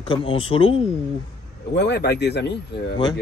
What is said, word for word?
Comme en solo ou... Ouais, ouais, bah avec des amis. Euh, ouais. Avec